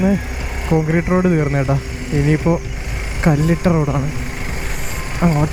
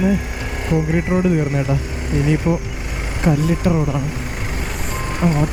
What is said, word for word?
Concrete road തീർന്നേട്ടാ, ഇനിയിപ്പോൾ കല്ലിട്ട റോഡാണ്. അങ്ങോട്ട്